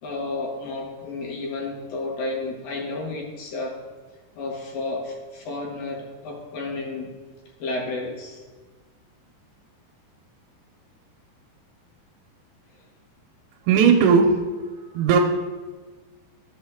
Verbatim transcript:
uh, um, even thought I, I know it's uh, uh, for foreigner open in libraries. Me too. The